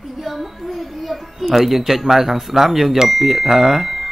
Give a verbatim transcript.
Thầy dương chết mai khẳng đám dương dọc bịa thả